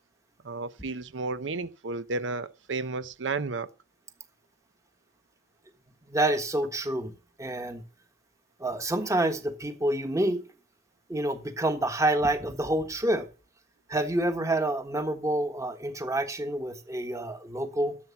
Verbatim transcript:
uh, feels more meaningful than a famous landmark. That is so true. And uh, sometimes the people you meet, you know, become the highlight of the whole trip. Have you ever had a memorable uh, interaction with a uh, local